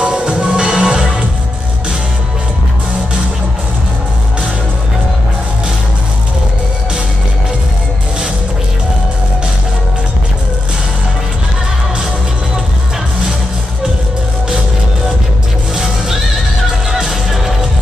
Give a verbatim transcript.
(no speech)